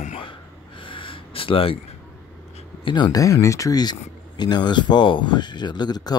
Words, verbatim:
It's like, you know, damn, these trees, you know, it's fall. Look at the color.